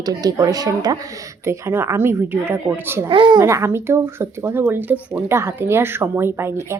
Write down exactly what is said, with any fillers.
এটার ডেকোরেশনটা। তো এখানেও আমি ভিডিওটা করছিলাম, মানে আমি তো সত্যি কথা বলতে ফোনটা হাতে নেওয়ার সময়ই পাইনি।